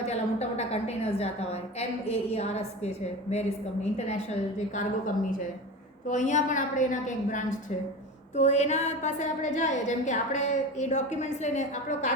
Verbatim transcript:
त्याला मोटा मोटा कंटेनर्स जाता હોય એમ એ ઈ આર એસ કે છે મેરિસ કંપની ઇન્ટરનેશનલ જે કાર્ગો કંપની છે તો અહીંયા પણ આપણે એના કંઈક બ્રાન્ચ છે તો એના પાસે આપણે જાય જેમ કે આપણે એ ડોક્યુમેન્ટ્સ લઈને આપણો